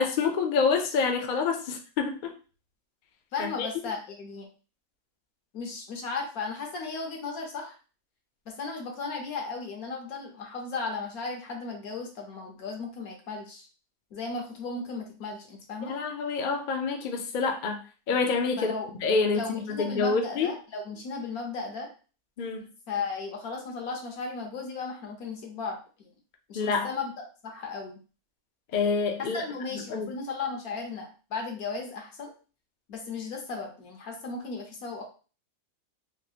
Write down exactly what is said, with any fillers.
اسمكم اتجوزتوا يعني خلاص. فاهمة بس فاهماني؟ يعني مش مش عارفة، أنا حاسة إن هي وجهة نظر صح، بس أنا مش باقتنع بيها أوي، إن أنا أفضل محافظة على مشاعري لحد ما أتجوز. طب ما هو الجواز ممكن ما يكملش، زي ما الخطوبة ممكن ما تكملش، أنتِ يا فاهمة؟ لهوي! آه فاهماكِ، بس لأ، اوعي تعملي كده فلو مبدئيًا أنتِ لو لو مشينا بالمبدأ ده هتتجوزي لو مشينا بالمبدأ ده إمم. فيبقى خلاص ما اطلّعش مشاعري مع جوزي بقى، ما إحنا ممكن نسيب بعض، يعني مش لأ. حاساه مبدأ صح أوي. آآ حاسة لأ إنه ماشي هاقول المفروض لِك. نطلّع مشاعرنا بعد الجواز أحسن، بس مش ده السبب، يعني حاسة ممكن يبقى في سبب أ